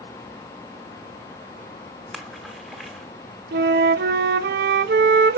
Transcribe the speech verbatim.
(no speech)